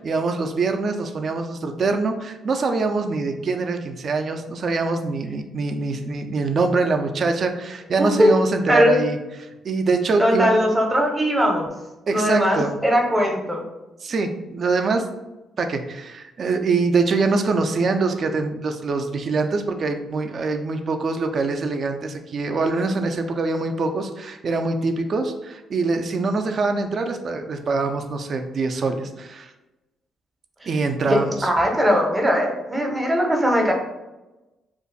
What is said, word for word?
Íbamos los viernes, nos poníamos nuestro terno, no sabíamos ni de quién era el quince años, no sabíamos ni, ni, ni, ni, ni, ni el nombre de la muchacha, ya nos íbamos a enterar Pero, ahí. Y de hecho, total, iba- nosotros íbamos. Lo demás exacto, era cuento. sí, lo demás, ¿para qué? Eh, y de hecho ya nos conocían los que aten- los, los vigilantes porque hay muy, hay muy pocos locales elegantes aquí, o al menos en esa época había muy pocos, eran muy típicos, y le- si no nos dejaban entrar les, pa- les pagábamos, no sé, diez soles, y Que- entrábamos. Ay, pero mira, eh, mira, mira lo que se me cae.